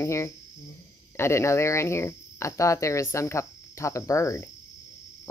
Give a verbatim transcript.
in here? I didn't know they were in here. I thought there was some type of bird.